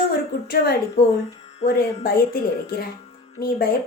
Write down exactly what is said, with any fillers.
ஒரு குற்றவாளி போல் ஒரு பயத்தில் இருக்கிறாய். நீ பய